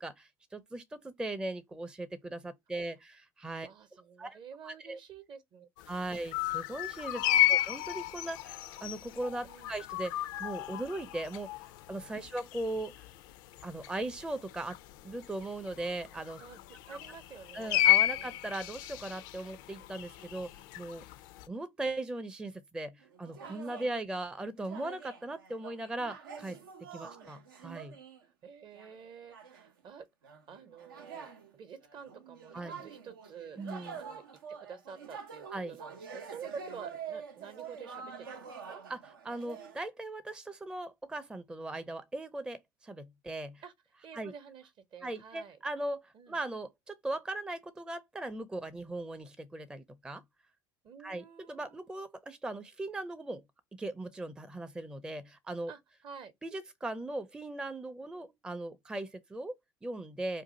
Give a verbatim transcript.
か、一つ一つ丁寧にこう教えてくださって、はい、もうああ、そ最れは嬉しいですね。後まではい、すごい親切で、もうほんとにこんな、あの、心のあったかい人で、もう驚いて、もう、あの、最初はこう、あの、相性とかあると思うので、あの、あ、絶対ありますようん、ね。合わなかったらどうしようかなって思って行ったんですけど、もう思った以上に親切で、あの、こんな出会いがあるとは思わなかったなって思いながら帰ってきました。はい。へえ。ああの、美術館とかもはい。一つ一つ、うん。あの、行ってくださったっていうこはい。となんですけど、その時は、な何語で喋ってたんですか？あ、あの、大体私とそのお母さんとの間は英語で喋って、あ、英はい。語で話してて、はい。で、はい。あの、ま、うん。あの、ちょっと分からないことがあったら、向こうが日本語にしてくれたりとか。うはい。ちょっと、ーん。ま、向こうのか人は、あの、フィンランド語もいけもちろん、だ話せるので、あの、あ、はい。美術館のフィンランド語の、あの、解説を読んで